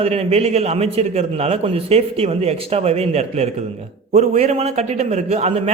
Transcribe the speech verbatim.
மாதிரியான வேலைகள் அமைச்சிருக்கிறதுனால கொஞ்சம் சேஃப்டி வந்து எக்ஸ்ட்ராவாகவே இந்த இடத்துல இருக்குதுங்க. ஒரு உயரமான கட்டிடம் இருக்குது. அந்த